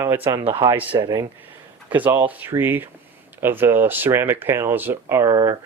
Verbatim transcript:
Now it's on the high setting because all three of the ceramic panels are